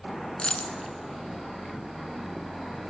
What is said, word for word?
(no speech)